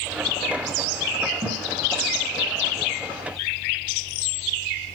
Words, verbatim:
(no speech)